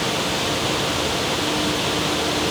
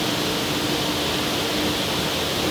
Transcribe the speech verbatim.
(no speech)